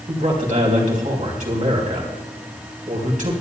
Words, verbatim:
who brought the dialect of Hallmark to America, or who took